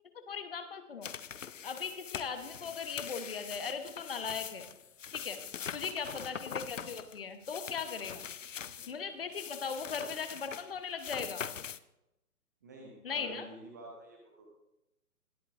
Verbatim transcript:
जैसे for example सुनो, अभी किसी आदमी को अगर ये बोल दिया जाए अरे तू तो नालायक है, ठीक है, तुझे क्या पता चीजें कैसी होती है, तो वो क्या करेगा? मुझे बेसिक बताओ, वो घर पे जाके बर्तन धोने लग जाएगा? नहीं नहीं ना।